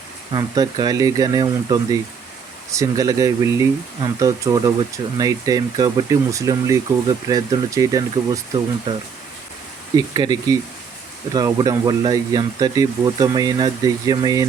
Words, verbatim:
అంతా ఖాళీగానే ఉంటుంది. సింగిల్గా వెళ్ళి అంతా చూడవచ్చు. నైట్ టైం కాబట్టి ముస్లింలు ఎక్కువగా ప్రార్థనలు చేయడానికి వస్తూ ఉంటారు. ఇక్కడికి రావడం వల్ల ఎంతటి భూతమైన దెయ్యమైన